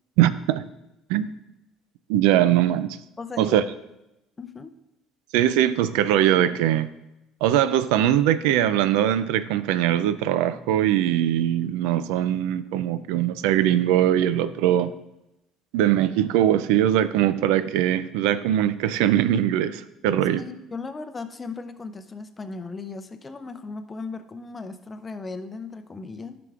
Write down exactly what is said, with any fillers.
Ya, no manches. O sea, O sea, ujú. sí, sí, pues qué rollo de que, o sea, pues estamos de que hablando entre compañeros de trabajo y no son como que uno sea gringo y el otro de México o así, o sea, como para que la comunicación en inglés, qué Es rollo. que yo la verdad siempre le contesto en español y yo sé que a lo mejor me pueden ver como maestra rebelde, entre comillas.